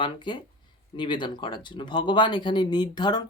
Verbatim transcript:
ভগবানকে নিবেদন করার জন্য। ভগবান এখানে নির্ধারণ